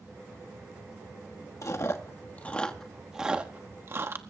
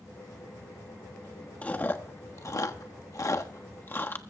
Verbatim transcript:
(no speech)